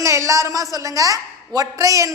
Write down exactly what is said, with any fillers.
எல்லாருமா சொல்லுங்க. ஒற்றை எண்